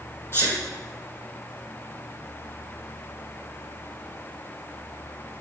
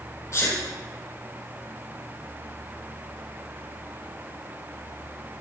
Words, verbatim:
(no speech)